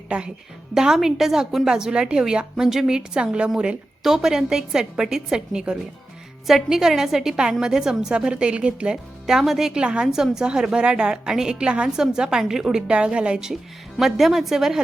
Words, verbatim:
आहे. दहा मिनटं झाकून बाजूला ठेवूया म्हणजे मीठ चांगलं मुरेल. तोपर्यंत एक चटपटीत चटणी करूया. चटणी करण्यासाठी पॅनमध्ये चमचाभर तेल घेतलंय. त्यामध्ये एक लहान चमचा हरभरा डाळ आणि एक लहान चमचा पांढरी उडीद डाळ घालायची. मध्यम आचेवर